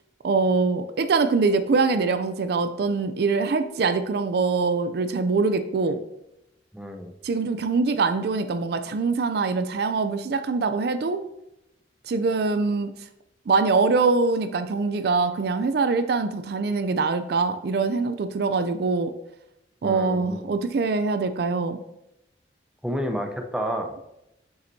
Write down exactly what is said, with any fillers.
어, 일단은 근데 이제 고향에 내려가서 제가 어떤 일을 할지 아직 그런 거를 잘 모르겠고, 음, 지금 좀 경기가 안 좋으니까 뭔가 장사나 이런 자영업을 시작한다고 해도 지금 많이 어려우니까 경기가 그냥 회사를 일단은 더 다니는 게 나을까? 이런 생각도 들어가지고, 어, 음, 어떻게 해야 될까요? 고민이 많겠다.